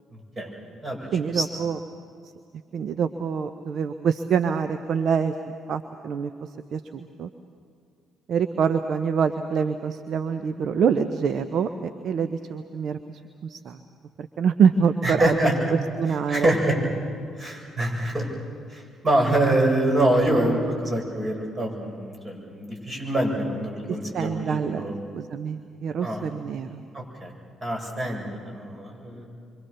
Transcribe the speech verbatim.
Okay, vabbè ci Quindi può stare. dopo sì, e quindi dopo dovevo questionare con lei sul fatto che non mi fosse piaciuto e ricordo che ogni volta che lei mi consigliava un libro lo leggevo e e le dicevo che mi era piaciuto un sacco, perché non avevo il coraggio di questionare. Ma, ehm, no, io è un qualcosa ecco che in realtà, mhmm, cioè, mhmm, difficilmente quando mi Il consiglia un Stendhal, libro scusami, il rosso ah, e il nero. okay. Ah, Stendhal, no, ehm